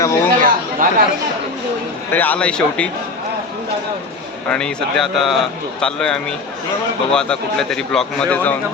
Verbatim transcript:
बघून घ्या तरी आलाय शेवटी. आणि सध्या आता चाललोय आम्ही, बघू आता कुठल्या तरी ब्लॉकमध्ये जाऊन